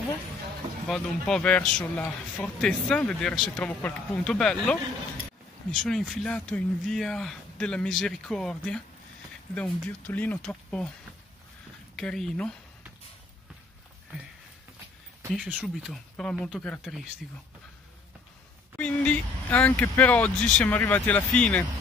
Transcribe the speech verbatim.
Vado un po' verso la fortezza a vedere se trovo qualche punto bello. Mi sono infilato in via della Misericordia ed è un viottolino troppo carino. E finisce subito, però è molto caratteristico. Quindi anche per oggi siamo arrivati alla fine.